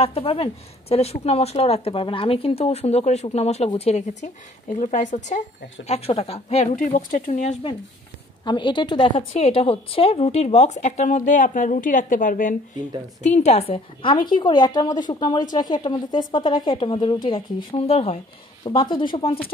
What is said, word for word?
রাখতে পারবেন, চাইলে শুকনা মশলাও রাখতে পারবেন। আমি কিন্তু সুন্দর করে শুকনা মশলা গুছিয়ে রেখেছি। এগুলোর প্রাইস হচ্ছে একশো টাকা। ভাইয়া রুটির বক্সটা একটু নিয়ে আসবেন, আমি এটা একটু দেখাচ্ছি। এটা হচ্ছে রুটির বক্স, একটার মধ্যে আপনার রুটি রাখতে পারবেন, তিনটা আছে। আমি কি করি, একটার মধ্যে শুকনা মরিচ রাখি, একটার মধ্যে তেজপাতা রাখি, একটার মধ্যে রুটি রাখি, সুন্দর হয়। তো মাত্র দুশো পঞ্চাশ